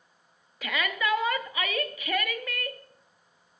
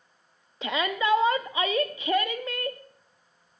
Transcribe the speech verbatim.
ten dollars? Are you kidding me?